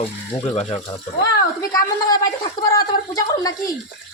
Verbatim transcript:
বুকের ভাষা খারাপ করে। তুমি কাম বন্ধ করে বাড়িতে থাকতে পারো, তোমার পূজা করো নাকি?